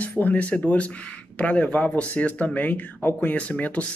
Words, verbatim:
fornecedores para levar vocês também ao conhecimento